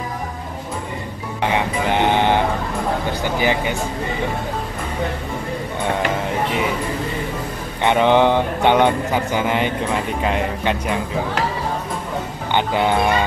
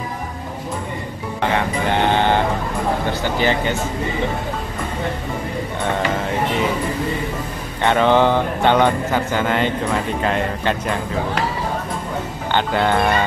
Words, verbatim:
Alhamdulillah tersedia guys. Uh, ini karo calon sarjana informatika ya, Kajang dulu. Ada